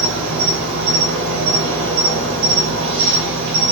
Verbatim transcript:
(no speech)